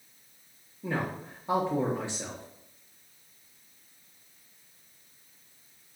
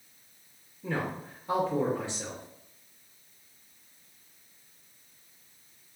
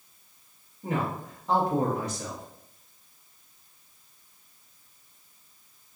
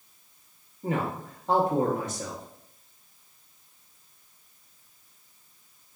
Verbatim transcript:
No, I'll pour it myself.